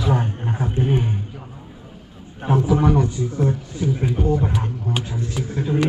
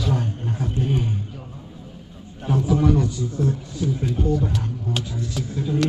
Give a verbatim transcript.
ไหวนะครับเดี๋ยวนี้ดำสมมโนสิเกิดซึ่งเป็นผู้ประถมของฉันสิเกิด